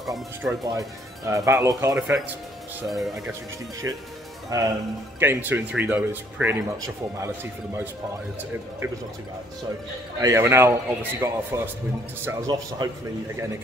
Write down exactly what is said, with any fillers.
got destroyed by uh, battle or card effect, so I guess we just eat shit. Um, game two and three though is pretty much a formality for the most part. It, it, it was not too bad. So uh, yeah, we now obviously got our first win to set us off. So hopefully again it